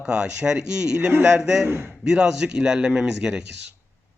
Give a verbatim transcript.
şer'i ilimlerde birazcık ilerlememiz gerekir.